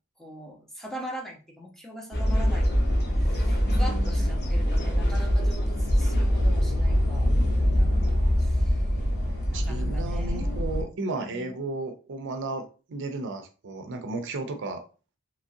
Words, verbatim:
こう定まらないっていうか目標が定まらないふわっとしちゃってるとね、なかなか上達することもしないか、ちなみにこう今英語を学んでるのはこうなんか目標とか